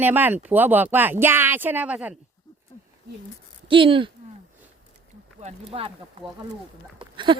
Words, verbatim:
ในบ้านผัวบอกว่ายาใช่ไหมว่าสันกินกินวันที่บ้านกับผัวก็ลูกนะ